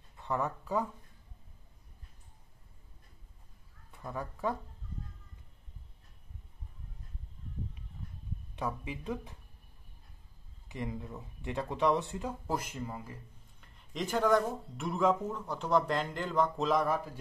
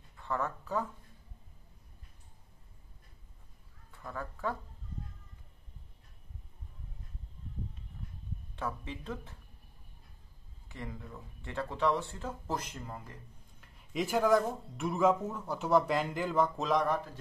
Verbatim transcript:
ফারাক্কা ফারাক্কা তাপবিদ্যুৎ কেন্দ্র, যেটা কোথায় অবস্থিত? পশ্চিমবঙ্গে। এছাড়া দেখো দুর্গাপুর অথবা ব্যান্ডেল বা কোলাঘাট